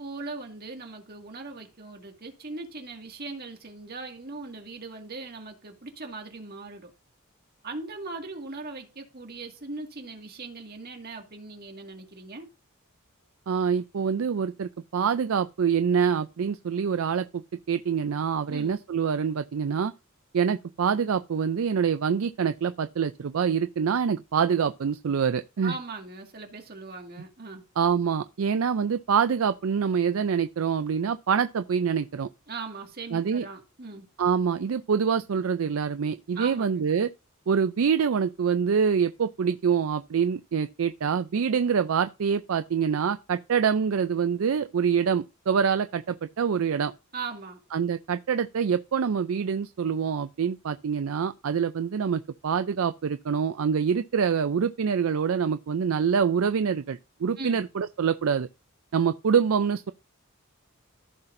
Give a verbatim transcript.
போல வந்து நமக்கு உணர வைக்கிறதுக்கு சின்ன சின்ன விஷயங்கள் செஞ்சா, இன்னும் அந்த வீடு வந்து நமக்கு பிடிச்ச மாதிரி மாறிடும். அந்த மாதிரி உணர வைக்கக்கூடிய சின்ன சின்ன விஷயங்கள் என்னென்ன அப்படின்னு நீங்க என்ன நினைக்கிறீங்க? ஆ இப்போ வந்து ஒருத்தருக்கு பாதுகாப்பு என்ன அப்படின்னு சொல்லி ஒரு ஆள கூப்பிட்டு கேட்டீங்கன்னா, அவரு என்ன ம். சொல்லுவாருன்னு பார்த்தீங்கன்னா, எனக்கு பாதுகாப்பு வந்து என்னுடைய வங்கி கணக்குல ரூ. பத்து லட்சம் இருக்குன்னா, எனக்கு பாதுகாப்புன்னு சொல்லுவாரு. ஆமாங்க. சில பேர் சொல்லுவாங்க. ஆ. ஆமா. ஏன்னா வந்து பாதுகாப்புன்னு நம்ம எத நெனைக்கிறோம் அப்படின்னா, பணத்த போய் நெனைக்கிறோம். ஆமா. அதே சேமிப்பெல்லாம். ம். ஆமா. இது பொதுவா சொல்றது எல்லாருமே. இதே ஆமாங்க. வந்து ஒரு வீடு உனக்கு வந்து எப்போ பிடிக்கும் அப்படின்னு எ கேட்டா, வீடுங்கிற வார்த்தையே பார்த்தீங்கன்னா, கட்டடம்ங்கிறது வந்து ஒரு இடம். சுவரால கட்டப்பட்ட ஒரு இடம். ஆமா. அந்த கட்டடத்த எப்போ நம்ம வீடுன்னு சொல்லுவோம் அப்படின்னு பார்த்தீங்கன்னா, அதுல வந்து நமக்கு பாதுகாப்பு இருக்கணும். அங்க இருக்கிற உறுப்பினர்களோட நமக்கு வந்து நல்ல உறவினர்கள், ம். உறுப்பினர் கூட சொல்லக்கூடாது. நம்ம குடும்பம்னு